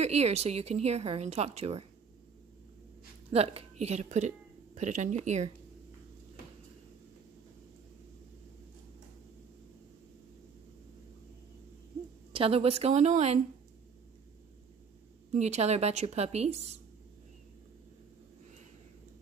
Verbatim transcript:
your ear so you can hear her and talk to her. Look, you gotta put it, put it on your ear. Tell her what's going on. You tell her about your puppies.